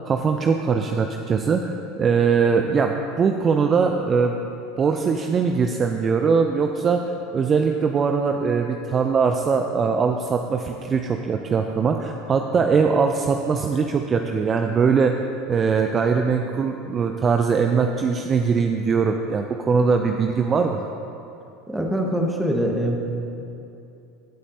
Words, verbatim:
Kafam çok karışık açıkçası. Ee, Ya bu konuda e, borsa işine mi girsem diyorum, yoksa özellikle bu aralar e, bir tarla arsa e, alıp satma fikri çok yatıyor aklıma. Hatta ev al satması bile çok yatıyor. Yani böyle e, gayrimenkul e, tarzı emlakçı işine gireyim diyorum. Yani bu konuda bir bilgin var mı? Ya kankam şöyle, e,